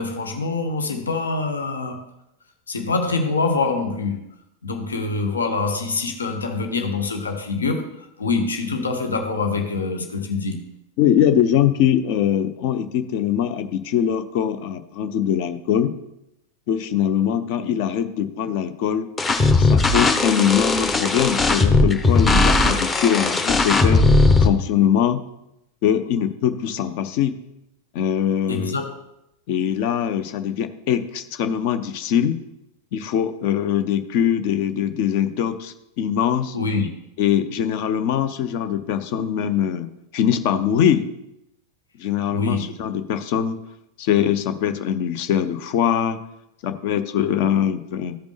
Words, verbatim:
franchement, c'est pas c'est pas très beau à voir non plus. Donc heu, voilà, si si je peux intervenir dans ce cas de figure, oui, je suis tout à fait d'accord avec, heu, ce que tu dis. Oui, il y a des gens qui euh, ont été tellement habitués leur corps à prendre de l'alcool que finalement, quand ils arrêtent de prendre l'alcool, ça pose un énorme problème. C'est-à-dire que le corps est habitué à un certain fonctionnement qu'il ne peut plus s'en passer. Euh, Exact. et là, euh, ça devient extrêmement difficile. Il faut euh, des cures, des, des, des intox immenses. Oui, Et généralement, ce genre de personnes même euh, finissent par mourir. Généralement, ce oui, genre de personnes, c'est, ça peut être un ulcère de foie, ça peut être un, un-